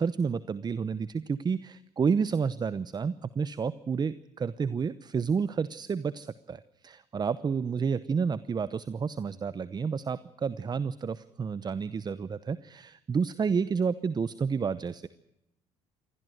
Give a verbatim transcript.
खर्च में मत तब्दील होने दीजिए क्योंकि कोई भी समझदार इंसान अपने शौक पूरे करते हुए फ़िज़ूल खर्च से बच सकता है। और आप मुझे यकीनन आपकी बातों से बहुत समझदार लगी हैं, बस आपका ध्यान उस तरफ अ, जाने की ज़रूरत है। दूसरा ये कि जो आपके दोस्तों की बात जैसे